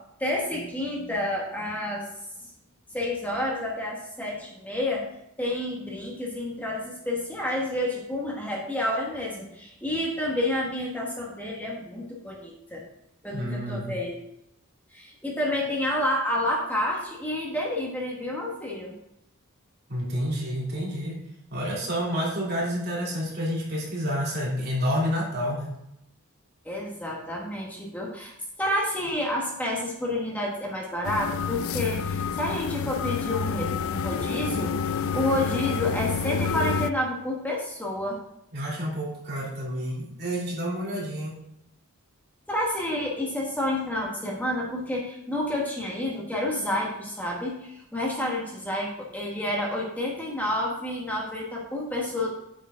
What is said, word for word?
terça e quinta, às seis horas até às sete e meia, tem drinks e entradas especiais, é tipo um happy hour mesmo. E também a ambientação dele é muito bonita, pelo que eu tô vendo. E também tem a la, a la carte e delivery, viu, meu filho? Entendi, entendi. Olha só, mais lugares interessantes pra gente pesquisar essa enorme Natal, né? Exatamente, viu? Será que as peças por unidade é mais barato? Porque se a gente for pedir um re- um rodízio, o rodízio é cento e quarenta e nove por pessoa. Eu acho um pouco caro também. É, a gente dá uma olhadinha. Será que isso é só em final de semana? Porque no que eu tinha ido, que era o Zaico, sabe? O restaurante Zaico, ele era oitenta e nove reais e noventa centavos por pessoa